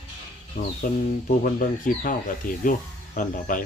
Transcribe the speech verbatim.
อ๋อเพิ่นผู้เพิ่นเบิ่งคลิปเฮาก็ถืออยู่อันต่อไป